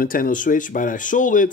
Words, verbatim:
Nintendo Switch, but I sold it